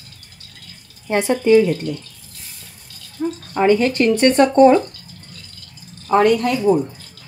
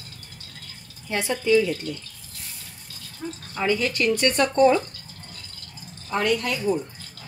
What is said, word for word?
हे असं तीळ घेतले आणि हे चिंचेचं कोळ आणि हे गूळ